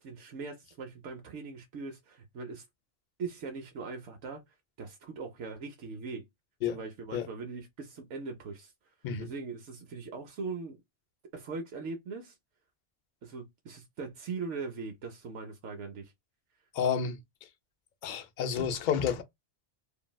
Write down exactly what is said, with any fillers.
den Schmerz zum Beispiel beim Training spürst. Weil es ist ja nicht nur einfach da, das tut auch ja richtig weh. Ja. Zum Beispiel manchmal, ja. wenn du dich bis zum Ende pushst. Mhm. Deswegen ist das, finde ich, auch so ein Erfolgserlebnis. Also ist es der Ziel oder der Weg? Das ist so meine Frage an dich. Um, also es kommt auf